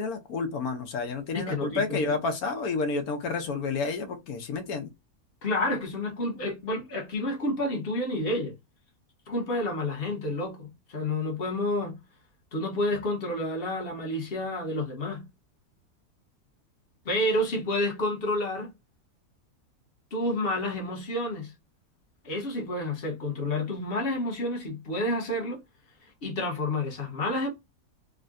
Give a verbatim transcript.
la culpa, mano. O sea, ella no tiene Es la que no culpa de que yo tiene. haya pasado y bueno, yo tengo que resolverle a ella porque sí me entiende. Claro, es que eso no es culpa. eh, bueno, aquí no es culpa ni tuya ni de ella. Es culpa de la mala gente, loco. O sea, no, no podemos. Tú no puedes controlar la, la malicia de los demás. Pero sí puedes controlar tus malas emociones. Eso sí puedes hacer, controlar tus malas emociones, si puedes hacerlo, y transformar esas malas